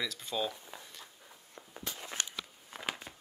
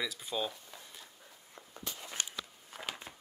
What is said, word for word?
minutes before.